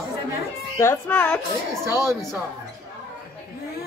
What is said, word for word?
Is that Max? That's Max. I think he's telling me something.